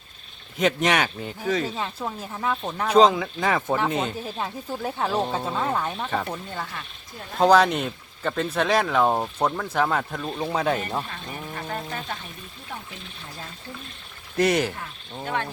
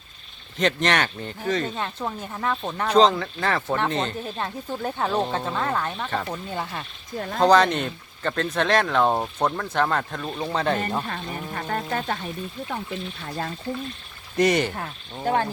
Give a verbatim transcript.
เฮ็ดยากนี่คือเฮ็ดยากช่วงนี้ค่ะหน้าฝนหน้าร้อนช่วงหน้าฝนนี่หน้าฝนจะเฮ็ดยากที่สุดเลยค่ะโรคก็จะมาหลายมากกับฝนนี่แหละค่ะเพราะว่านี่ก็เป็นแสลนเราฝนมันสามารถทะลุลงมาได้เนาะแต่แต่จะให้ดีที่ต้องเป็นขายางคุ้มดีค่ะแต่ว่า